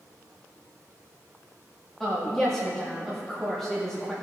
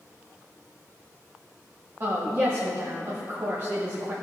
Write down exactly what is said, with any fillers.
Oh, yes, madame, of course, it is quite